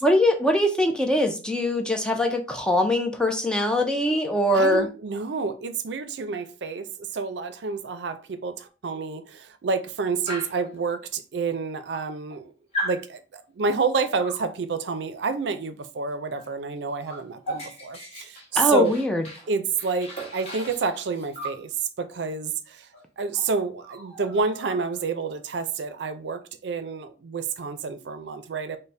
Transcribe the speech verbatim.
What do you what do you think it is? Do you just have, like, a calming personality I or don't know. It's weird too, my face. So a lot of times I'll have people tell me, like, for instance, I worked in, um, like, eh, my whole life I always have people tell me, "I've met you before," or whatever, and I know I haven't met them before. Oh, So weird. it's like, I think it's actually my face because uh, so the one time I was able to test it, I worked in Wisconsin for a month, right?